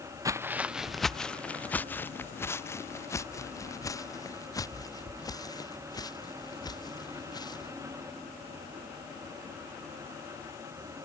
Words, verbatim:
(no speech)